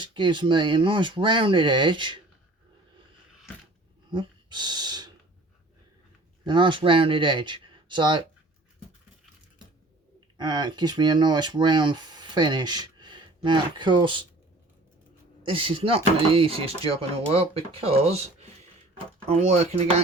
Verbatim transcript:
gives me a nice rounded edge. Oops. A nice rounded edge. So uh, it gives me a nice round finish. Now of course this is not the easiest job in the world because I'm working against